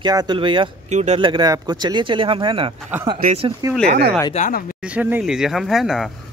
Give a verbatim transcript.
क्या अतुल भैया, क्यों डर लग रहा है आपको? चलिए चलिए, हम है ना। टेंशन क्यों ले रहे हैं भाई? टेंशन नहीं लीजिए, हम है ना।